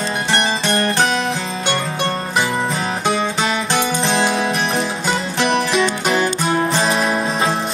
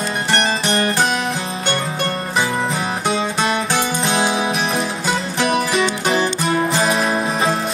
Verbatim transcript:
(no speech)